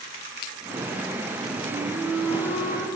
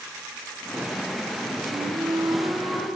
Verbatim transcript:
(no speech)